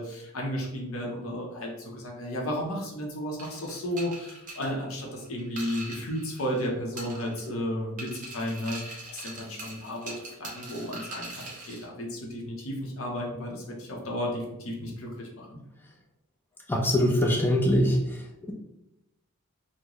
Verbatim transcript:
angeschrien werden oder halt so gesagt werden: „Ja, warum machst du denn so was? Mach's doch so!“ An anstatt das irgendwie gefühlsvoll der Person halt, äh, mitzuteilen, ne? Das sind dann schon 'n paar rote Flaggen, wo man sagen kann: „Okay, da willst du definitiv nicht arbeiten, weil das wird dich auf Dauer definitiv nicht glücklich machen.“ Absolut verständlich.